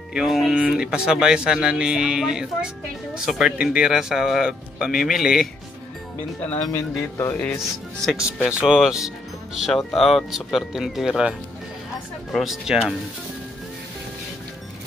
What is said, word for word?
yung ipasabay sana ni Super Tindera sa pamimili, binta namin dito is six pesos. Shout out Super Tindera. Roast jam.